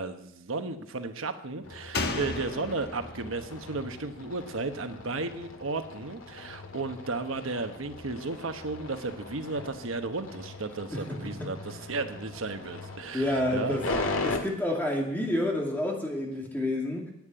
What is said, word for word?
Sonnen, von dem Schatten äh, der Sonne abgemessen zu einer bestimmten Uhrzeit an beiden Orten. Und da war der Winkel so verschoben, dass er bewiesen hat, dass die Erde rund ist, statt dass er bewiesen hat, dass die Erde eine Scheibe ist. Ja, ja. Das, es gibt auch ein Video, das ist auch so ähnlich gewesen.